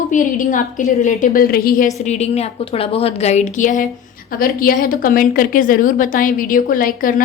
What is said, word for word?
Hope ये reading आपके लिए रिलेटेबल रही है, इस रीडिंग ने आपको थोड़ा बहुत गाइड किया है। अगर किया है तो कमेंट करके ज़रूर बताएं। वीडियो को लाइक करना